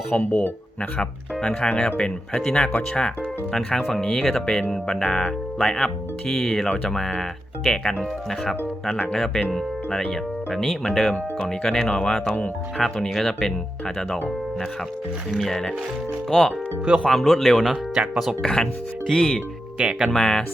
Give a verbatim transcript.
คอมโบนะครับด้านข้างก็จะเป็นแพลติน่ากอชชาด้านข้างฝั่งนี้ก็จะเป็นบรรดาไลน์อัพที่เราจะมาแกะกันนะครับด้านหลังก็จะเป็นรายละเอียดแบบนี้เหมือนเดิมกล่องนี้ก็แน่นอนว่าต้องภาพตรงนี้ก็จะเป็นทาจาดอนะครับไม่มีอะไรแล้วก็เพื่อความรวดเร็วเนาะจากประสบการณ์ที่แกะกันมา